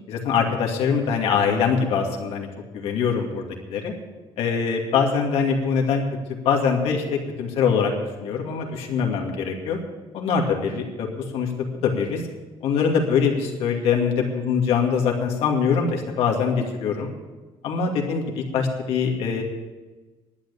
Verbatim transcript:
Zaten arkadaşlarım da, hani, ailem gibi aslında, hani, çok güveniyorum buradakilere. Eee, bazen de, hani, bu neden kötü bazen de, işte, kötümser olarak düşünüyorum ama düşünmemem gerekiyor. Onlar da bir ri eee, bu sonuçta bu da bir risk. Onların da böyle bir söylemde bulunacağını da zaten sanmıyorum da, işte, bazen geçiriyorum. Ama dediğim gibi ilk başta bir, eee